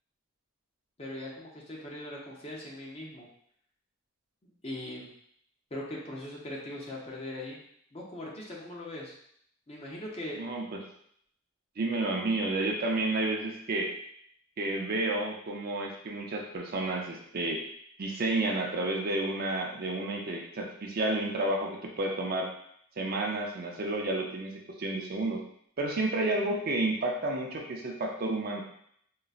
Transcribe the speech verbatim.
pero ya como que estoy perdiendo la confianza en mí mismo y creo que el proceso creativo se va a perder ahí. Vos como artista, ¿cómo lo ves? Me imagino que... No, pues dímelo a mí, o sea, yo también hay veces que, que veo cómo es que muchas personas este, diseñan a través de una, de una inteligencia artificial y un trabajo que te puede tomar semanas en hacerlo, ya lo tienes en cuestión de segundos. Pero siempre hay algo que impacta mucho, que es el factor humano.